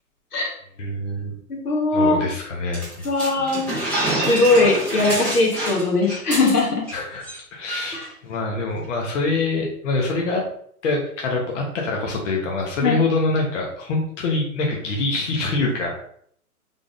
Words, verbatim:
うーん。どうでうわすかね。ー、うわー、すごいやらかしエピソードです。まあでも、まあそれ、まあそれがあったからこ、あったからこそというか、まあそれほはい。どのなんか、本当になんかギリギリというか、